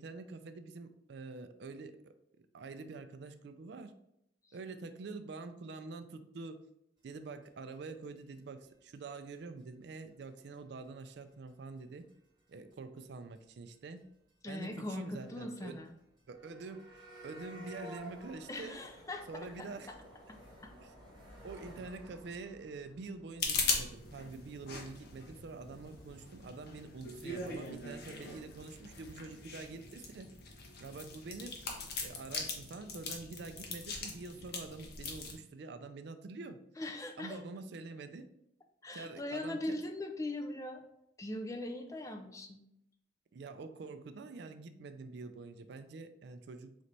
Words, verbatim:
tane kafede bizim e, öyle ayrı bir arkadaş grubu var. Öyle takılıyordu. Bağım kulağımdan tuttu. Dedi bak arabaya koydu. Dedi bak şu dağı görüyor musun? Dedim e bak seni o dağdan aşağı atarım falan dedi. E, korku salmak için işte. Ben ee, de korkuttu mu seni? Ö ödüm, ödüm bir yerlerime karıştı. Sonra bir daha o internet kafeye e, bir yıl boyunca gitmedim. Kanka bir yıl boyunca gitmedim. Sonra adamla konuştum. Adam beni ultuyor. İnternet kafesiyle konuşmuş diyor. Bu çocuk bir daha gelirse ya bak bu benim e, araçtım falan. Sonra bir daha gitmedim. Bir yıl sonra adam beni unutmuştur ya. Adam beni hatırlıyor. Ama babama söylemedi. Yani dayanabildin adam... mi bir yıl ya? Bir yıl gene iyi dayanmışsın. Ya o korkudan yani gitmedim bir yıl boyunca. Bence yani çocuk